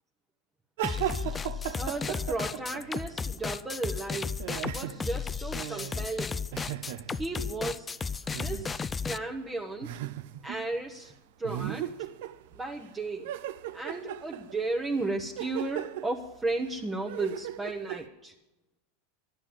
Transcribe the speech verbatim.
Uh, the protagonist double life was just so compelling. He was this flamboyant aristocrat by day and a daring rescuer of French nobles by night.